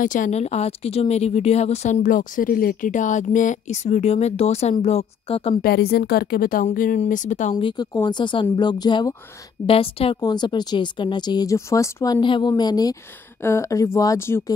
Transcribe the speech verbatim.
Channel आज की जो मेरी वीडियो है वो सन ब्लॉक से रिलेटेड है। आज मैं इस वीडियो में दो सन ब्लॉक का कंपैरिजन करके बताऊंगी। उनमें से बताऊंगी कि कौन सा सन ब्लॉक जो है वो बेस्ट है और कौन सा परचेज़ करना चाहिए। जो फर्स्ट वन है वो मैंने रिवाज यूके